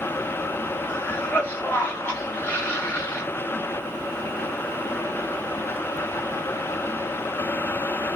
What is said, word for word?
(no speech)